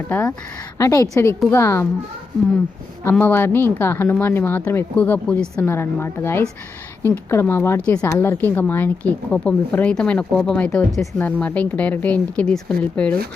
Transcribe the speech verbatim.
అంటే ఇటు సైడ్ ఎక్కువగా అమ్మవారిని ఇంకా హనుమాన్ని మాత్రం ఎక్కువగా పూజిస్తున్నారనమాట గాయస్. ఇంక ఇక్కడ మా వాడు చేసే అల్లరికి ఇంకా మా ఆయనకి కోపం, విపరీతమైన కోపం అయితే వచ్చేసింది అనమాట. ఇంక డైరెక్ట్గా ఇంటికి తీసుకుని వెళ్ళిపోయాడు.